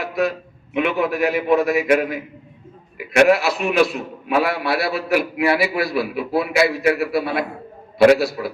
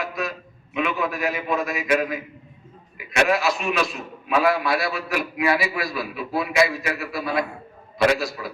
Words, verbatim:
लोक होते त्याला पोरं काही खरं नाही. खरं असू नसू मला माझ्याबद्दल मी अनेक वेळेस म्हणतो कोण काय विचार करतं मला फरकच पडत.